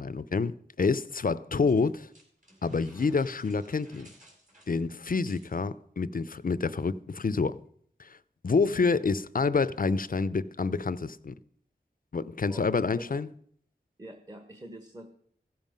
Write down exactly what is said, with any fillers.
Okay? Er ist zwar tot, aber jeder Schüler kennt ihn. Den Physiker mit, den, mit der verrückten Frisur. Wofür ist Albert Einstein be am bekanntesten? Kennst du Albert Einstein? Ja, ja, ich hätte jetzt gesagt,